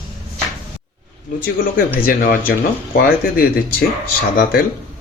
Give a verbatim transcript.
লুচিগুলোকে ভেজে নেওয়ার জন্য কড়াইতে দিয়ে দিচ্ছি সাদা তেল।